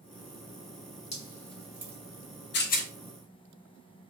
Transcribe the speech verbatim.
(no speech)